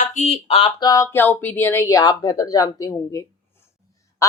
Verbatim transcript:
कि आपका क्या ओपिनियन है ये आप बेहतर जानते होंगे।